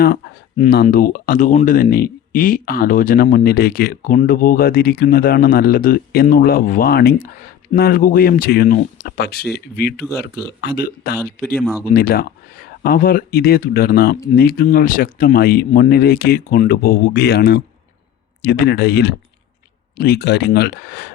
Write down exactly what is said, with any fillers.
നന്ദു അതുകൊണ്ട് തന്നെ ഈ ആലോചന മുന്നിലേക്ക് കൊണ്ടുപോകാതിരിക്കുന്നതാണ് നല്ലത് എന്നുള്ള വാണിംഗ് നൽകുകയും ചെയ്യുന്നു. പക്ഷേ വീട്ടുകാർക്ക് അത് താല്പര്യമാകുന്നില്ല. അവർ ഇതേ തുടർന്ന് നീക്കങ്ങൾ ശക്തമായി മുന്നിലേക്ക് കൊണ്ടുപോവുകയാണ്. ഇതിനിടയിൽ ഈ കാര്യങ്ങൾ